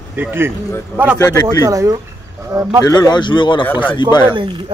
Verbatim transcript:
They clean. They clean. They l'ont joué rôle à Francis Dibaya.